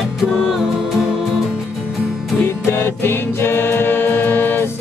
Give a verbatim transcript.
go with the dangers